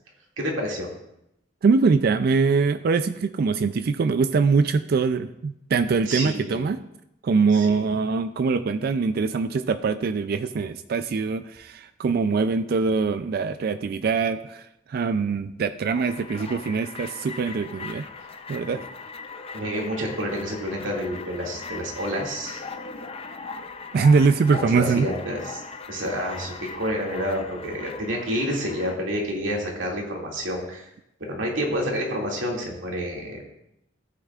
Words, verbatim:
¿Qué te pareció? Está muy bonita. Me, ahora sí que como científico me gusta mucho todo, el- tanto el tema que Sí, toma sí, como cómo lo cuentan. Me interesa mucho esta parte de viajes en el espacio, cómo mueven todo, la relatividad. Am, la trama desde principio a final está súper entretenida, la verdad. me dio mucha curiosidad ese planeta del- de, las, de las olas, Ándale, es súper las olas famoso, ¿no? gigantes. Esa, su qué cólera me daba porque tenía que irse ya, pero ella quería sacar la información, pero no hay tiempo de sacar información y se muere